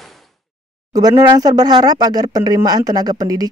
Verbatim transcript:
Gubernur Ansor berharap agar penerimaan tenaga pendidik